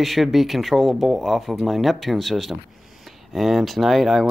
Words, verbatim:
It should be controllable off of my Neptune system. And tonight I